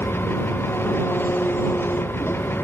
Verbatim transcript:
(no speech)